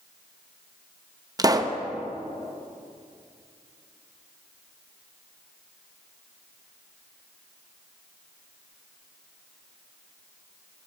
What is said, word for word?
(no speech)